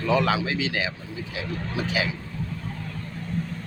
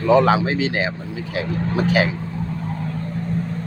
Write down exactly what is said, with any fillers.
ล้อหลังไม่มีแหนบมันไม่แข็งมันแข็ง